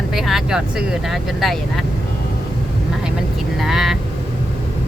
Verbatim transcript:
ไปหาจอดซื้อนะจนได้นะมาให้มันกินนะ